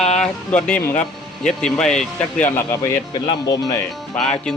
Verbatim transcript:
ดวดนิ่มครับเฮ็ดถิ่มไปจักเดือนหลักก็ไปเฮ็ดเป็นล่ำบมเลยปลากิน